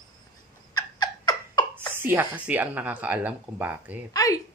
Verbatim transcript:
Siya kasi ang nakakaalam kung bakit. Ay!